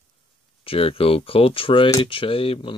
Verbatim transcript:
Jericho Coltrane, Che